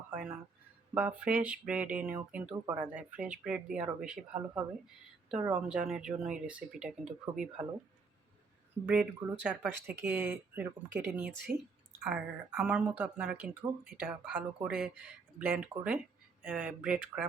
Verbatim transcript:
হয় না, বা ফ্রেশ ব্রেড এনেও কিন্তু করা যায়। ফ্রেশ ব্রেড দিয়ে আরও বেশি ভালো হবে। তো রমজানের জন্য এই রেসিপিটা কিন্তু খুবই ভালো। ব্রেডগুলো চারপাশ থেকে এরকম কেটে নিয়েছি। আর আমার মতো আপনারা কিন্তু এটা ভালো করে ব্লেন্ড করে ব্রেড ক্রাম্ব